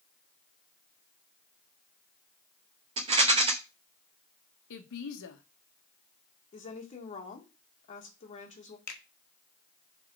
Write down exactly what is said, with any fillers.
Ibiza. Is anything wrong? Asked the rancher's wife.